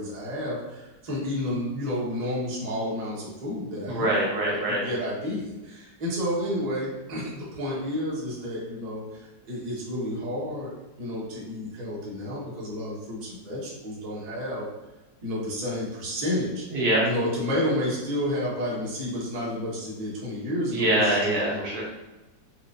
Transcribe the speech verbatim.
I have from eating them, you know, normal small amounts of food that I eat, Right, right, right. that I did. And so anyway, the point is, is that, you know, it, it's really hard, you know, to eat healthy now because a lot of fruits and vegetables don't have, you know, the same percentage. You Yeah. know, a tomato may still have vitamin C, but it's not as much as it did twenty years ago. Yeah, yeah, for sure.